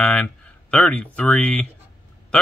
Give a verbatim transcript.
thirty-three,